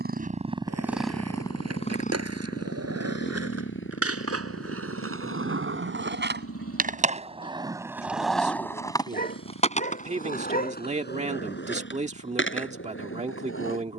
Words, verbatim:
Paving stones lay at random, displaced from their beds by the rankly growing grass.